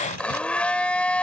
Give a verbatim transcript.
(no speech)